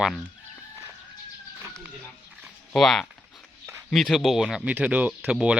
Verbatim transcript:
วันเพราะว่ามีเทอร์โบนะครับมีเทอร์โบเทอร์โบแล้ว